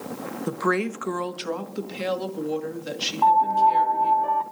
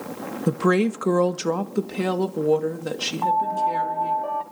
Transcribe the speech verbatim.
The brave girl dropped the pail of water that she had been carrying